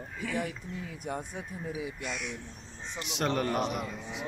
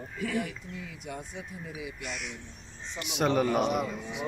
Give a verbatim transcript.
क्या इतनी इजाज़त है मेरे प्यारे सल्लल्लाहु अलैहि वसल्लम।